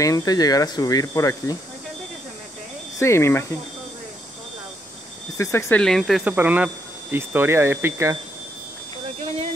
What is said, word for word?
Gente llegar a subir por aquí. Hay gente que se mete, ¿eh? Sí, me imagino. Esto está excelente, esto para una historia épica. Por aquí